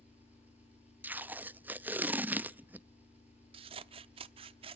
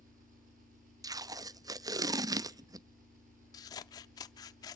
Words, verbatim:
(no speech)